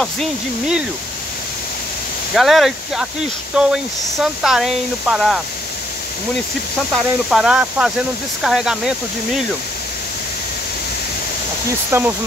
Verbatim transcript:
Sozinho de milho. Galera, aqui estou em Santarém, no Pará, no município de Santarém, no Pará, fazendo um descarregamento de milho. Aqui estamos